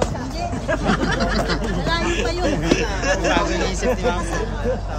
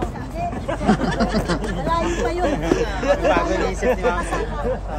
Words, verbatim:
Layo pa yun.